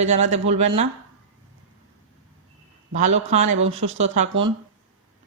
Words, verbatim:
জানাতে ভুলবেন না। ভালো খান এবং সুস্থ থাকুন।